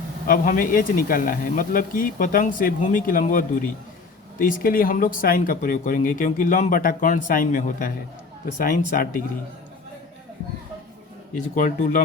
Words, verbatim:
अब हमें एच निकालना है, मतलब कि पतंग से भूमि की लंबवत दूरी। तो इसके लिए हम लोग साइन का प्रयोग करेंगे, क्योंकि लंब बटा कर्ण साइन में होता है। तो साइन साठ डिग्री इज इक्वल टू लंब